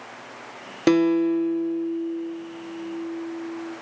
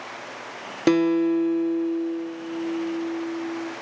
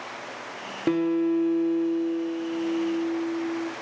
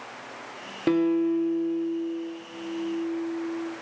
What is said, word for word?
(no speech)